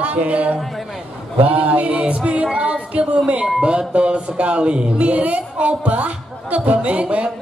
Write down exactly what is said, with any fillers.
Oke, baik. Betul sekali. Mirip obah Kebumen.